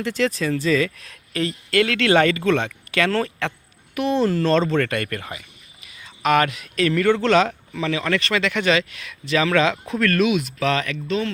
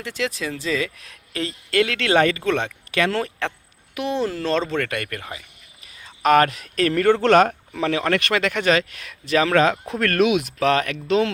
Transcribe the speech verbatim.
জানতে চেয়েছেন যে এই এলইডি লাইটগুলা কেন এত নড়বড়ে টাইপের হয়, আর এই মিররগুলা মানে অনেক সময় দেখা যায় যে আমরা খুবই লুজ বা একদম